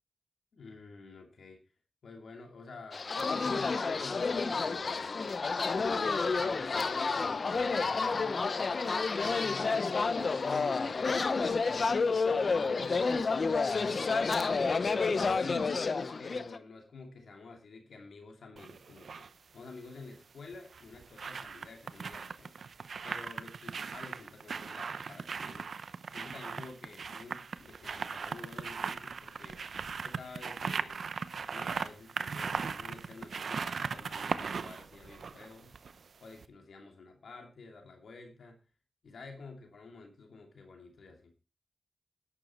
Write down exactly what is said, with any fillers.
Mm, ok. Pues bueno, o sea, no, no es como que seamos así de que amigos, amigos. Como, somos amigos en la escuela y una cosa familiar que se me pero los principales son personas para que yo también creo que es un porque cada vez que o de que nos íbamos a una parte, dar la vuelta y sabe como que fueron momentos como que bonitos y así.